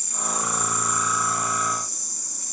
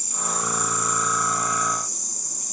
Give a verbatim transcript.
(no speech)